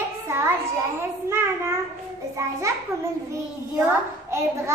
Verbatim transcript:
صار جاهز معنا، بس عجبكم الفيديو